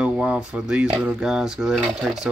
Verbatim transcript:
A while for these little guys because they don't take so